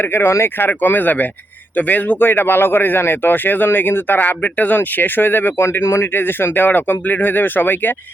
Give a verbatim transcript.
তরকারি অনেক হারে কমে যাবে। তো ফেসবুকও এটা ভালো করে জানে, তো সেই জন্য কিন্তু তার আপডেটটা যখন শেষ হয়ে যাবে, কন্টেন্ট মনিটাইজেশন দেওয়াটা কমপ্লিট হয়ে যাবে সবাইকে,